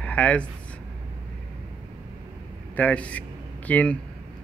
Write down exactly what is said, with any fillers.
has the skin